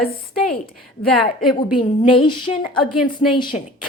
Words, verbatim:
state that it will be nation against nation,